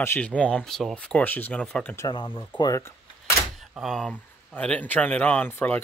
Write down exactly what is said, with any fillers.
She's warm, so of course she's gonna fucking turn on real quick. Um, I didn't turn it on for like